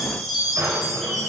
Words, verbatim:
(no speech)